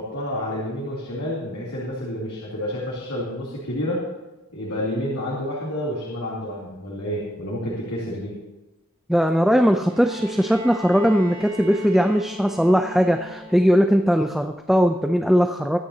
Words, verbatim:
تحطها على اليمين والشمال، بحيث الناس اللي مش هتبقى شايفه الشاشه اللي في النص الكبيره يبقى اليمين عنده واحده والشمال عنده واحده، ولا ايه؟ ولا ممكن تتكسر دي؟ لا انا رايي ما نخاطرش بشاشاتنا خراجه من مكاتب. افرض يا عم الشاشه حصل لها حاجه، هيجي يقول لك انت اللي خرجتها، وانت مين قال لك خرجت؟